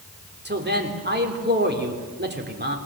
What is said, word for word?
Till then, I implore you, let her be mine.